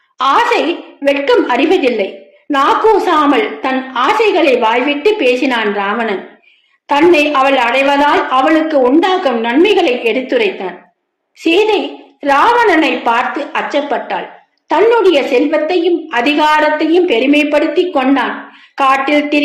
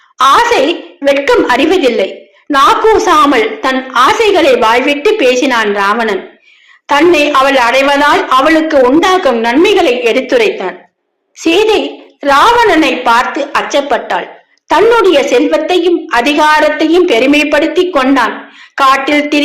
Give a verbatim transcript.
ஆசை வெட்கம் அறிவதில்லை. நாக்கூசாமல் தன் ஆசைகளை வாய்விட்டு பேசினான் ராவணன். தன்னை அவள் அடைவதால் அவளுக்கு உண்டாகும் நன்மைகளை எடுத்துரைத்தான். சீதை ராவணனை பார்த்து அச்சப்பட்டாள். தன்னுடைய செல்வத்தையும் அதிகாரத்தையும் பெருமைப்படுத்தி கொண்டான். காட்டில் திரி